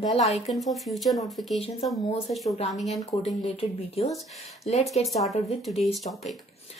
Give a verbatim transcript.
bell icon for future notifications of more such programming and coding related videos. Let's get started with today's topic.